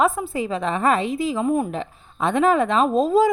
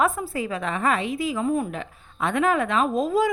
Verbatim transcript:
வாசம் செய்வதாக ஐதீகமும் உண்டு. அதனால தான் ஒவ்வொரு